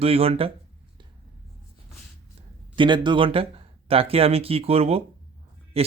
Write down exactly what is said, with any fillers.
দুই ঘন্টা, তিনের দু ঘন্টা, তাকে আমি কি করব,